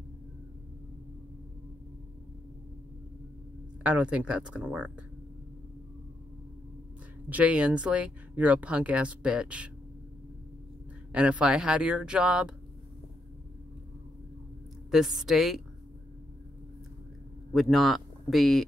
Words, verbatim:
I don't think that's going to work. Jay Inslee, you're a punk-ass bitch. And if I had your job, this state would not be